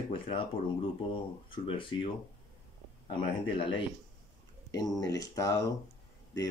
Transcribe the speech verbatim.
secuestrada por un grupo subversivo al margen de la ley. En el estado de